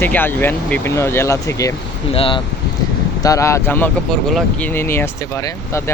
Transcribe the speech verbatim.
থেকে আসবেন বিভিন্ন জেলা থেকে তারা জামা কাপড়গুলো কিনে নিয়ে আসতে পারে তাদের